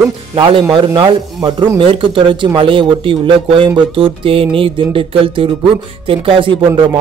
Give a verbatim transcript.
நாளை மறுநாள் மற்றும் மேற்கு தொடர்ச்சி மலையை ஒட்டியுள்ள கோயம்புத்தூர், தேனி, திண்டுக்கல், திருப்பூர், தென்காசி போன்ற